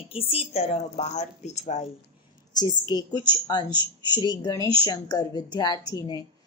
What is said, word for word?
किसी तरह बाहर भिजवाई, जिसके कुछ अंश श्री गणेश शंकर विद्यार्थी ने